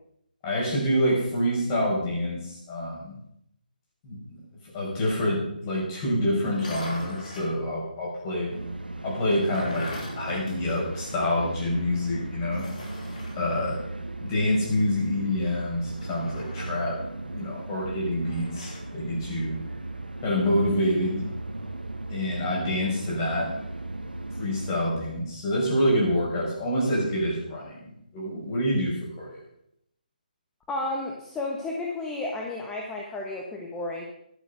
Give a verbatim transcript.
I actually do like freestyle dance um, of different, like two different genres. So I'll, I'll play, I'll play kind of like hype me up style gym music, you know, uh, dance music, E D M, sometimes like trap, you know, hard hitting beats that get you kind of motivated, and I dance to that freestyle dance. So that's a really good workout. It's almost as good as running. What do you do for cardio? Um, so typically, I mean, I find cardio pretty boring.